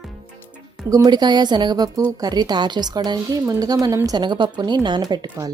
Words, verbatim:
గుమ్మడికాయ శనగపప్పు కర్రీ తయారు చేసుకోవడానికి ముందుగా మనం శనగపప్పుని నానబెట్టుకోవాలి.